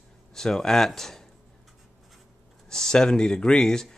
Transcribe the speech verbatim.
So at seventy degrees,